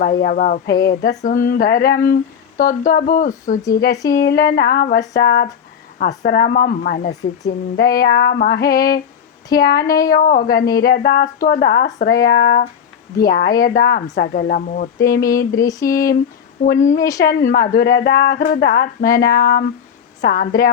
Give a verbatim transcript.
വയവഭേദസുന്ദരം ത്വദ്വപുസുചിരശീലനാവശാത് അശ്രമം മനസി ചിന്തയാമഹേ ധ്യാനയോഗനിരതാസ്ത്വദാശ്രയാ ധ്യായതാം സകലമൂർത്തിമീദൃശീം ഉന്മിഷൻ മധുരദാഹൃദാത്മനാം Sandram